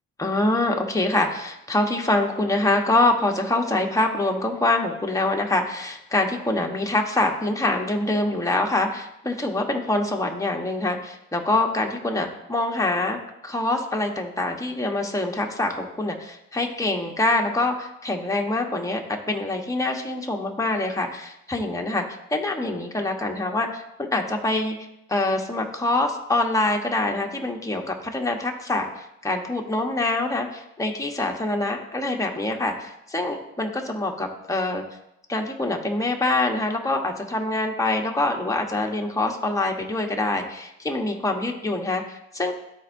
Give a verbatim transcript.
อ๋อโอเคค่ะเท่าที่ฟังคุณนะคะก็พอจะเข้าใจภาพรวมกว้างๆของคุณแล้วนะคะการที่คุณอ่ะมีทักษะพื้นฐานเดิมๆอยู่แล้วค่ะมันถือว่าเป็นพรสวรรค์อย่างหนึ่งค่ะแล้วก็การที่คุณอ่ะมองหาคอร์สอะไรต่างๆที่จะมาเสริมทักษะของคุณอ่ะให้เก่งกล้าแล้วก็แข็งแรงมากกว่านี้อาจเป็นอะไรที่น่าชื่นชมมากๆเลยค่ะถ้าอย่างนั้นค่ะแนะนำอย่างนี้ก็แล้วกันค่ะว่าคุณอาจจะไปเอ่อสมัครคอร์สออนไลน์ก็ได้นะคะที่มันเกี่ยวกับพัฒนาทักษะ การพูดโน้มน้าวนะคะในที่สาธารณะอะไรแบบนี้ค่ะซึ่งมันก็จะเหมาะกับเอ่อการที่คุณน่ะเป็นแม่บ้านนะคะแล้วก็อาจจะทำงานไปแล้วก็หรือว่าอาจจะเรียนคอร์สออนไลน์ไปด้วยก็ได้ที่มันมีความยืดหยุ่นนะคะซึ่ง